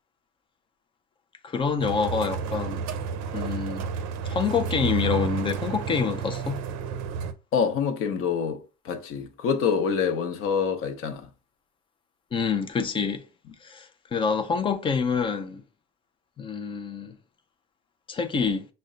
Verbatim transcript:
그런 영화가 약간 음 헝거 게임이라고 있는데 헝거 게임은 봤어? 어, 헝거 게임도 봤지. 그것도 원래 원서가 있잖아. 음, 그지. 근데 나는 헝거 게임은 음 책이